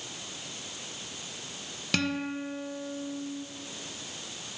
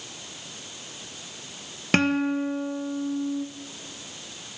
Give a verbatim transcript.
(no speech)